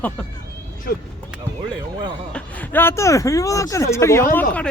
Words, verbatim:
슛. 나 원래 영어야. 야, 또 일본어까지 자기 영어과래.